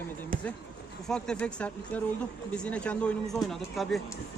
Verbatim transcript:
Ufak tefek sertlikler oldu. Biz yine kendi oyunumuzu oynadık. Tabii